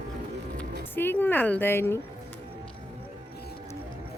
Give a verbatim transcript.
Signal দেয়নি।